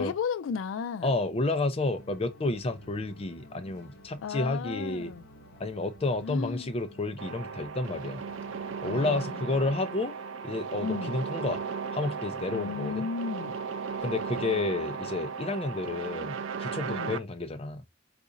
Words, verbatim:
어, 해보는구나. 어 올라가서 몇 도 이상 돌기 아니면 착지하기 아, 아니면 어떤 어떤 방식으로 돌기 이런 게 다 있단 말이야. 어, 올라가서 그거를 하고 이제 어 너 기능 음, 통과 하면 그때 이제 내려오는 거거든. 음, 근데 그게 이제 일 학년들은 기초부터 배우는 단계잖아.